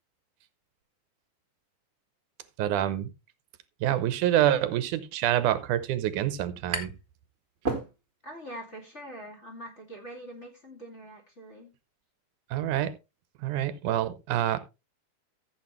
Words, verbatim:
But um, yeah, we should uh we should chat about cartoons again sometime. Oh yeah, for sure. I'm about to get ready to make some dinner actually. All right. All right. Well, uh